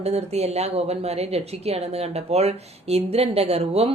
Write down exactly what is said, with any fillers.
നിർത്തി എല്ലാ ഗോപന്മാരെയും രക്ഷിക്കുകയാണെന്ന് കണ്ടപ്പോൾ ഇന്ദ്രന്റെ ഗർവം